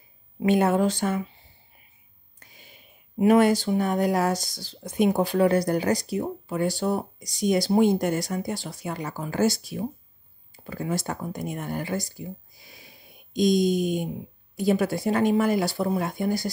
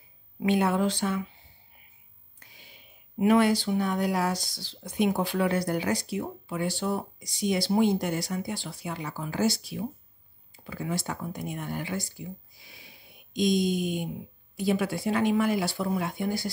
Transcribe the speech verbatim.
milagrosa. No es una de las cinco flores del rescue, por eso sí es muy interesante asociarla con rescue, porque no está contenida en el rescue. Y, y en protección animal, en las formulaciones